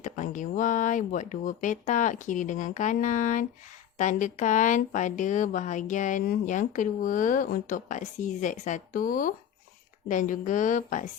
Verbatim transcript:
kita panggil Y, buat dua petak kiri dengan kanan. Tandakan pada bahagian yang kedua untuk paksi Z satu dan juga paksi